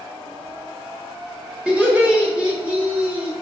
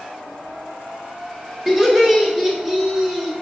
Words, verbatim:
(no speech)